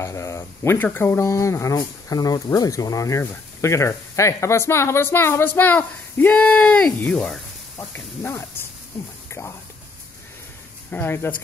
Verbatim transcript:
Got a winter coat on. I don't I don't know what really is going on here, but look at her. Hey, how about a smile? How about a smile? How about a smile? Yay! You are fucking nuts. Oh my God. All right, that's